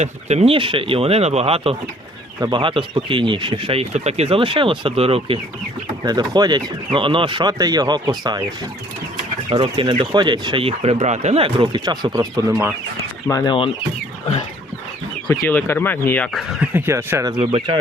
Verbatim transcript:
темніше і вони набагато, набагато спокійніші. Ще їх тут так і залишилося, до руки не доходять. Ну, ну що ти його кусаєш? Руки не доходять, ще їх прибрати. Ну як руки, часу просто нема. У мене он хотіли кармек ніяк, я ще раз вибачаю.